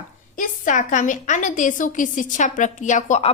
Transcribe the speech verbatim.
इस शाखा में अन्य देशों की शिक्षा प्रक्रिया को